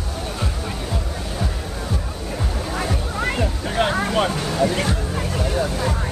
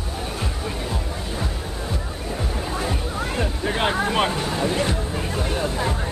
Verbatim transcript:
Come on.